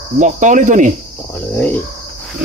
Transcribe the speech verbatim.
บอกต่อเลยตัวนี้ต่อเลย